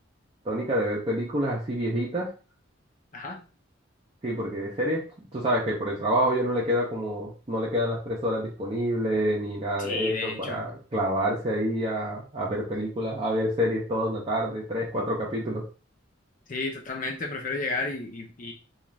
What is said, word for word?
tónica de ver películas así viejitas. Ajá. Sí, porque de series, tú sabes que por el trabajo ya no le queda como, no le quedan las tres horas disponibles ni nada Sí, de de eso hecho. para clavarse ahí a, a ver películas, a ver series toda una tarde, tres, cuatro capítulos. Sí, totalmente. Prefiero llegar y, y, y